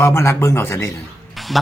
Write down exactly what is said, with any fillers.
พอมารักเบิ้งเอาซะเลยนะ